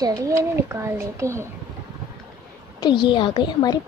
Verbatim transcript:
चलिए इन्हें निकाल लेते हैं। तो ये आ गए हमारे